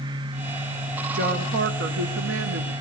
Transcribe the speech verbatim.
John Parker, who commanded.